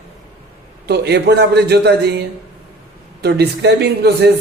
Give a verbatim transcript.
તો એ પણ આપણે જોતા જઈએ. તો ડિસ્ક્રાઇબિંગ પ્રોસેસ